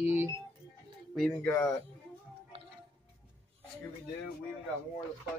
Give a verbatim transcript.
We even got Scooby-Doo. We even got more of the plush